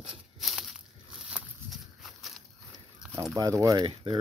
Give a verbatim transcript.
Oh, by the way, there